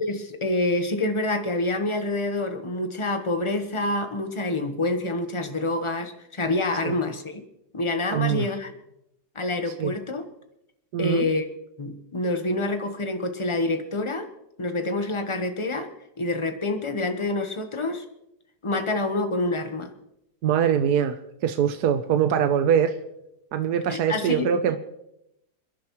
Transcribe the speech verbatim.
Pues, eh, sí que es verdad que había a mi alrededor mucha pobreza, mucha delincuencia, muchas drogas, o sea, había Sí, armas, ¿eh? Mira, nada más anda, llegar al sí. aeropuerto, Ujú. eh, nos vino a recoger en coche la directora, nos metemos en la carretera y de repente, delante de nosotros, matan a uno con un arma. Madre mía, qué susto, como para volver. A mí me pasa esto, yo creo Así, que